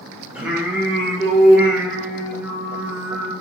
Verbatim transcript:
(no speech)